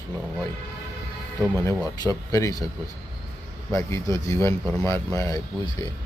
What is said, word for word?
પ્રશ્નો હોય તો મને વોટ્સઅપ કરી શકો છો. બાકી તો જીવન પરમાત્માએ આપ્યું છે